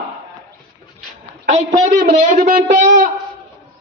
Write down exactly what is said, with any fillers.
ਇੱਥੇ ਦੀ ਮੈਨੇਜਮੈਂਟ